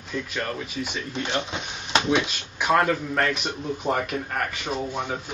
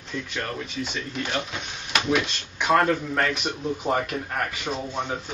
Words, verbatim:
picture, which you see here, which kind of makes it look like an actual one of